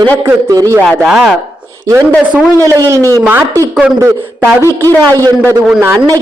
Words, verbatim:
எனக்கு தெரியாதா? எந்த சூழ்நிலையில் நீ மாட்டிக்கொண்டு தவிக்கிறாய் என்பது உன் அன்னை